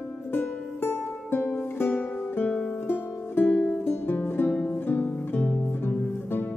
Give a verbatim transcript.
(no speech)